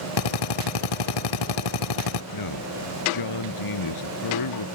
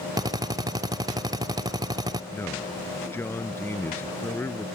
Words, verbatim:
No, John Dean is very